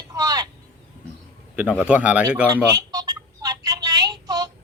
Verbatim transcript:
ฮอดพี่น้องก็โทรหาอะไรคือก่อนบ่